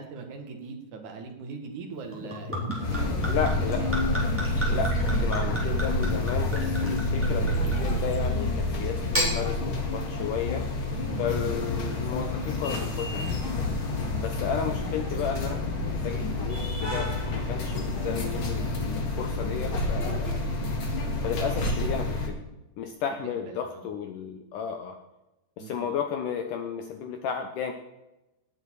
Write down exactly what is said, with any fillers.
نقلت مكان جديد فبقى ليك مدير جديد والّا لأ، لأ، لأ، كنت مع المدير ده من زمان بس الفكرة إن المدير ده يعني شخصيته اتغيرت شوية، فالموظفين بقوا يظبطوا، بس أنا مشكلتي بقى إن أنا كنت محتاج الفلوس وكده ما كانش قدامي الفرصة ديّة ف فللأسف الشديد أنا كنت مستحمل الضغط وال آه، آه، بس الموضوع كان م كان مسبب لي تعب جامد.